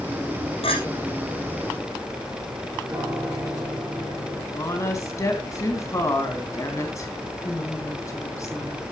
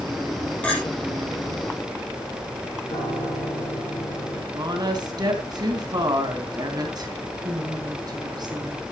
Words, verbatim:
On a step too far, damn it.